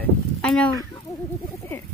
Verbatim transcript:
I know.